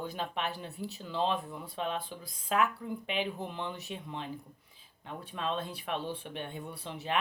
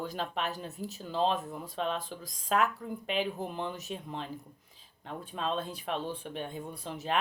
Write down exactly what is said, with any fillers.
Hoje, na página vinte e nove, vamos falar sobre o Sacro Império Romano Germânico. Na última aula, a gente falou sobre a Revolução de